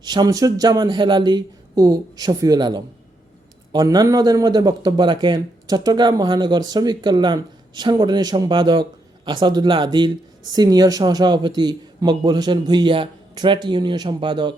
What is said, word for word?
শামসুজ্জামান হেলালি ও শফিউল আলম। অন্যান্যদের মধ্যে বক্তব্য রাখেন চট্টগ্রাম মহানগর শ্রমিক কল্যাণ সাংগঠনিক সম্পাদক আসাদুল্লাহ আদিল, সিনিয়র সহসভাপতি মকবুল হোসেন ভুইয়া, ট্রেড ইউনিয়ন সম্পাদক